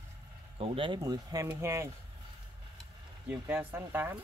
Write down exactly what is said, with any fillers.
Cụ đế mười hai mươi hai, chiều cao sáu tám.